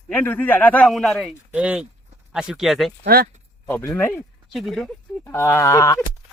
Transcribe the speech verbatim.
એ ડૂસી જાડા થાય હું ના રહી. એ આ શું કહે છે? હે ઓબલું નહીં શું કીધું? આ